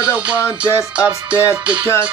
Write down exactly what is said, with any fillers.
The one just upstairs because